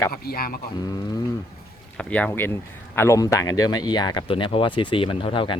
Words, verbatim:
กับขับ อี อาร์ มาก่อนอืมขับ อี อาร์ หกเอ็น อารมณ์ต่างกันเยอะไหม อี อาร์ กับตัวนี้เพราะว่าซีซีมันเท่าๆกัน